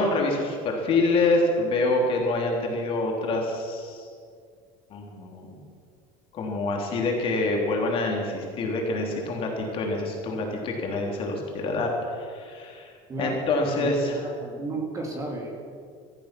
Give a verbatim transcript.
Reviso sus perfiles, veo que no hayan tenido otras como así de que vuelvan a insistir de que necesito un gatito y necesito un gatito y que nadie se los quiera dar. Entonces, nunca sabe.